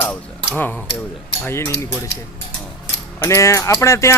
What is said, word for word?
આવશે. હા હા એવું છે. હા એની એની ઘોડી છે. અને આપણે ત્યાં